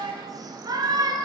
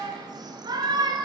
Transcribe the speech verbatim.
(no speech)